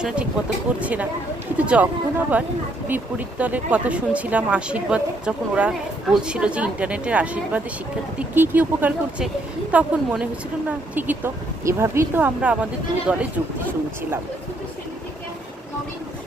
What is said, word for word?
ঠিক মতো করছে না। কিন্তু যখন আবার বিপরীত দলের কথা শুনছিলাম, আশীর্বাদ যখন ওরা বলছিল যে ইন্টারনেটের আশীর্বাদে শিক্ষার্থীদের কী কী উপকার করছে, তখন মনে হচ্ছিল না ঠিকই তো, এভাবেই তো আমরা আমাদের দু দলের যুক্তি শুনছিলাম।